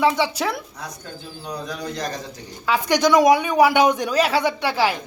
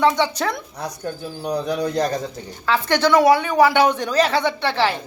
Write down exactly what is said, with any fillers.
দাম চাচ্ছেন আজকের জন্য জানো ওই এক হাজার টাকা, আজকের জন্য অনলি ওয়ান থাউজেন্ড, ওই এক হাজার টাকায়